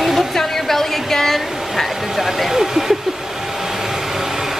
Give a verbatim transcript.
Look down at your belly again. Okay, good job, babe.